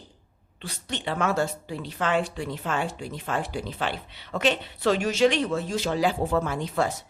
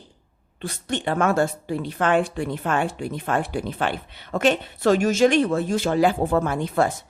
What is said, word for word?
to split among the twenty-five, twenty-five, twenty-five, twenty-five. Okay, so usually you will use your leftover money first.